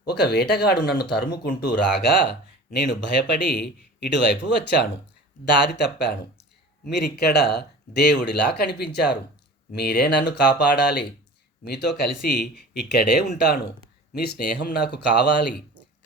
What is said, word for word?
ఒక వేటగాడు నన్ను తరుముకుంటూ రాగా నేను భయపడి ఇటువైపు వచ్చాను. దారి తప్పాను. మీరిక్కడ దేవుడిలా కనిపించారు. మీరే నన్ను కాపాడాలి. మీతో కలిసి ఇక్కడే ఉంటాను. మీ స్నేహం నాకు కావాలి.